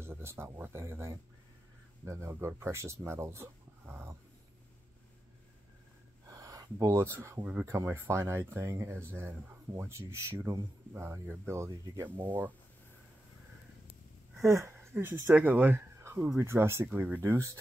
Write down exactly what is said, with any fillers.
if it's not worth anything, then they'll go to precious metals. Uh, bullets will become a finite thing, as in once you shoot them, uh, your ability to get more, this is secondly, will be drastically reduced.